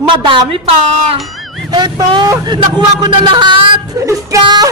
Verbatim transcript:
Madami pa! Eto! Nakuha ko na lahat! Iska!